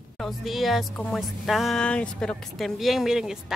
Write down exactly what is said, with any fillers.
Buenos días, ¿cómo están? Espero que estén bien. Miren, está